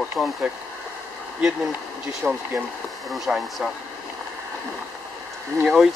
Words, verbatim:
Początek jednym dziesiątkiem różańca. W imię Ojca